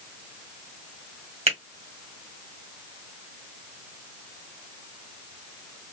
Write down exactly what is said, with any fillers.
(no speech)